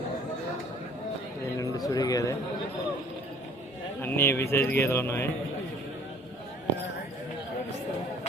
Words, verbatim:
రెండు సుడి గేదె, అన్ని విశేష గేదెలు ఉన్నాయి.